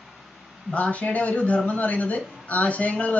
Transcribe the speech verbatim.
ഭാഷയുടെ ഒരു ധർമ്മം എന്ന് പറയുന്നത് ആശയങ്ങൾ